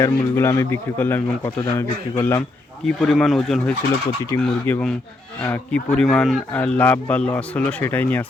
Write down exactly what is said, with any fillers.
আর মুরগিগুলো আমি বিক্রি করলাম এবং কত দামে বিক্রি করলাম, কি পরিমাণ ওজন হয়েছিল প্রতিটি মুরগি এবং কি পরিমাণ লাভ বা লস হলো সেটাই নিয়ে